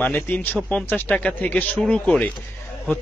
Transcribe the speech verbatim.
মানে তিনশো পঞ্চাশ টাকা থেকে শুরু করে